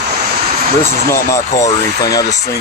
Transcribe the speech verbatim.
This is not my car or anything. I just seen